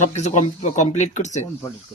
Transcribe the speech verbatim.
সবকিছু কমপ্লিট করছে।